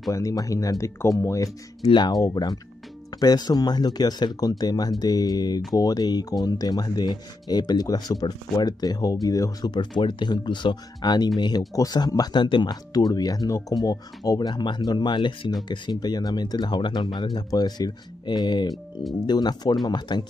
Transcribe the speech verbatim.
puedan imaginar de cómo es la obra. Pero eso más lo quiero hacer con temas de gore y con temas de eh, películas súper fuertes o videos súper fuertes o incluso animes o cosas bastante más turbias, no como obras más normales, sino que simple y llanamente las obras normales las puedo decir eh, de una forma más tranquila.